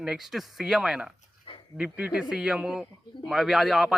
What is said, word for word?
next CM ఆయన deputy CM అది ఆ